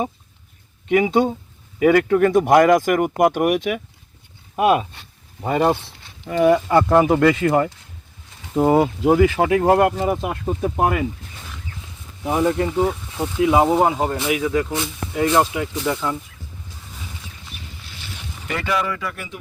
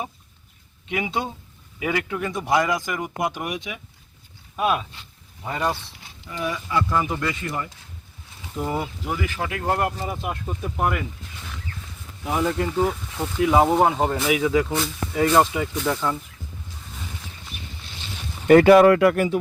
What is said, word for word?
কিন্তু এর একটু কিন্তু ভাইরাসের উৎপাত রয়েছে। হ্যাঁ, ভাইরাস আক্রান্ত বেশি হয়। তো যদি সঠিকভাবে আপনারা চাষ করতে পারেন তাহলে কিন্তু সত্যি লাভবান হবেন। এই যে দেখুন, এই গাছটা একটু দেখান, এইটা আর ওইটা কিন্তু